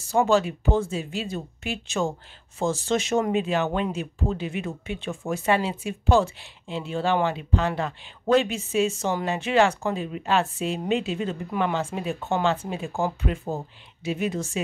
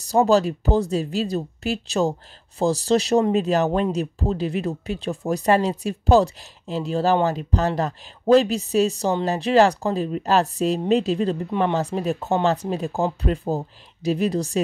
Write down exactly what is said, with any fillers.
somebody post the video picture for social media when they put the video picture for inside native port, and the other one the panda. Wey be say some Nigerians come they react say make the video people mamas make they come out, make they come pray for the video say